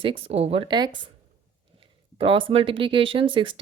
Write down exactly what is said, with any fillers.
Six over x. Cross multiplication sixty